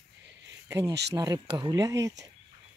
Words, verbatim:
Конечно, рыбка гуляет.